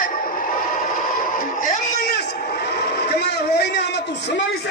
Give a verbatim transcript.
એમ માનસ કે મારા રોઈને આમાં તું સમાવી